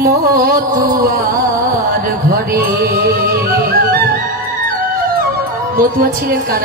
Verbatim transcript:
মতুয়ার ঘরে মতুয়া ছিলেন কারা?